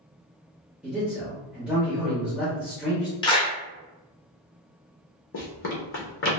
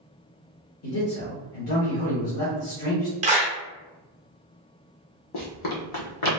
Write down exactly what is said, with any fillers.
He did so, and Don Quixote was left the strangest